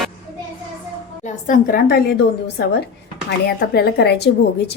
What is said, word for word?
संक्रांत आली दोन दिवसावर आणि आता आपल्याला करायची भोगीची